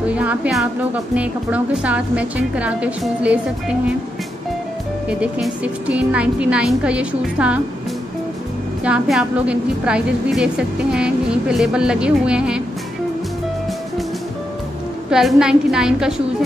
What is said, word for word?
तो यहाँ पे आप लोग अपने कपड़ों के साथ मैचिंग करा के शूज़ ले सकते हैं। ये देखें सिक्सटीन नाइन्टी नाइन का ये शूज़ था। यहाँ पे आप लोग इनकी प्राइजेस भी देख सकते हैं, यहीं पे लेबल लगे हुए हैं। ट्वेल्व नाइन्टी नाइन का शूज़ है।